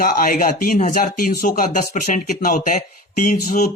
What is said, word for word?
आएगा। तीन हजार तीन सौ का दस परसेंट कितना होता है? तीन सौ